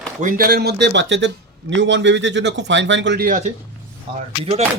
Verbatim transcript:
উইন্টারের মধ্যে বাচ্চাদের new born বেবিদের জন্য খুব ফাইন ফাইন কোয়ালিটি আছে। আর ভিডিওটা